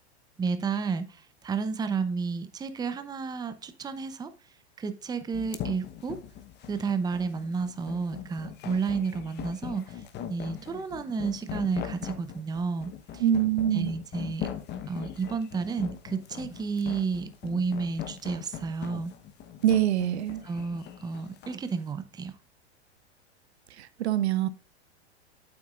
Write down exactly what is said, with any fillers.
매달 다른 사람이 책을 하나 추천해서 그 책을 읽고 그달 말에 만나서 그러니까 온라인으로 만나서 이 토론하는 시간을 가지거든요. 근데 음. 이제 어 이번 달은 그 책이 모임의 주제였어요. 네. 그래서 어 읽게 된 것 같아요. 그러면